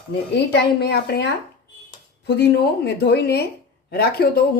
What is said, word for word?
ને એ ટાઈમે આપણે આ ફુદીનો મેં ધોઈને રાખ્યો તો